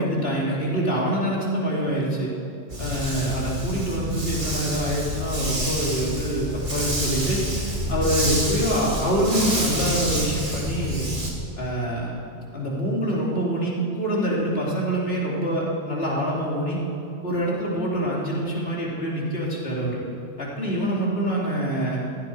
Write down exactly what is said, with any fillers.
வந்துட்டாங்க. எங்களுக்கு அவன நெனச்சு தான் பயமாயிருச்சு. அ ஆனா கூட்டிட்டு வந்து இந்த மாரி ஆயிருச்சுன்னா ரொம்ப இது வந்து தப்பான்னு சொல்லிட்டு, அவரு எப்படியோ அவருக்கும் நல்ல ஒரு விஷயம் பண்ணி, அ அந்த மூங்குல ரொம்ப ஊனி, கூட அந்த ரெண்டு பசங்களுமே ரொம்ப நல்லா ஆழமா ஊனி, ஒரு இடத்துல போட்டு ஒரு அஞ்சு நிமிஷம் மாரி எப்படியோ நிக்க வச்சுட்டாரு அவரு. டக்குனு இவன மட்டும் நாங்க